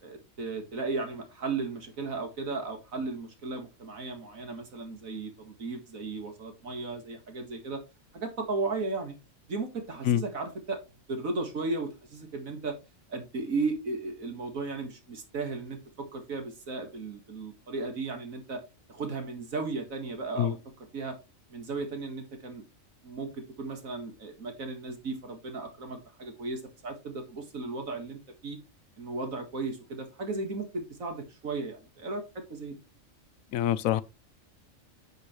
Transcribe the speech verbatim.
ت تلاقي يعني م حل لمشاكلها أو كده، أو حل لمشكلة مجتمعية معيّنة مثلًا زي تنضيف، زي وصلات مَيّة، زي حاجات زي كده، حاجات تطوعية يعني. دي ممكن إمم. تحسّسك عارف أنت بالرضا شوية، وتحسّسك إن أنت قد إيه آآ الموضوع يعني مش مستاهل إن أنت تفكّر فيها بالس بال بالطريقة دي، يعني إن أنت تاخدها من زاوية تانية بقى، أو إمم. تفكّر فيها من زاوية تانية إن أنت كان ممكن تكون مثلًا آآ مكان الناس دي، فربنا أكرمك بحاجة كويسة، فساعتها تبدأ تبُص للوضع اللي أنت فيه إنه وضع كويس وكده، فحاجة زي دي ممكن تساعدك شوية يعني، فإيه رأيك في حتّة زي دي؟ يعني أنا بصراحة